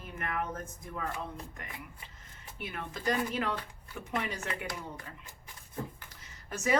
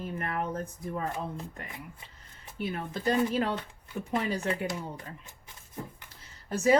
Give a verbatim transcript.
now, let's do our own thing, you know. But then, you know, the point is they're getting older. Azalea